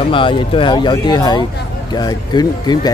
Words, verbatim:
咁啊，亦都係有啲係誒卷卷餅。